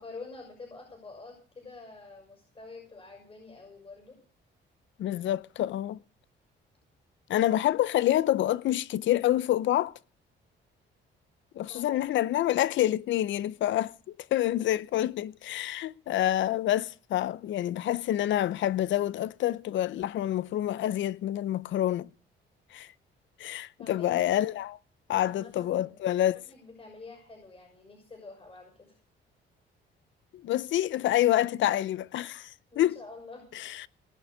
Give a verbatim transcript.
مكرونة بتبقى طبقات كده مستوية، بتبقى عجباني قوي برضو. بالظبط اه. انا بحب اخليها طبقات مش كتير قوي فوق بعض، خصوصا ان اه. احنا بنعمل اكل الاتنين يعني ف تمام زي الفل. آه بس ف يعني بحس ان انا بحب ازود اكتر، تبقى اللحمة المفرومة ازيد من المكرونة، تبقى فهماكي. اقل عدد حاسة طبقات ملذ. انك بتعمليها حلو، يعني نفسي ادوقها بعد كده. بصي في اي وقت تعالي بقى. ان شاء الله.